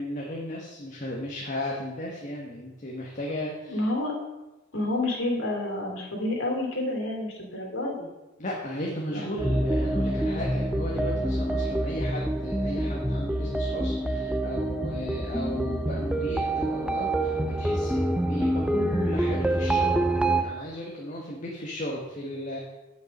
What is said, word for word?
من غير ناس مش ه مش هتنتهي يعني، أنتِ محتاجة ما هو ما هو مش هيبقى مش فضيلي أوي كده يعني مش للدرجة دي. لأ، هيبقى مشغول هاقول لِك على حاجة، هو دلوقتي مثلًا أصلًا أي حد أي حد عنده business خاص أو أو بقى مدير أو، أو، أو، بتحسّي بيبقى كل حياته في الشغل، يعني عايز أقول لِك إن هو في البيت في الشغل، في ال